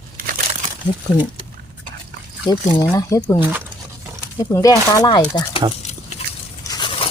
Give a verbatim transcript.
เฮ็ดผึ่งเฮ็ดผึ่งยังนะเฮ็ดผึ่งเฮ็ดผึ่งแดงตาลายจ้ะครับ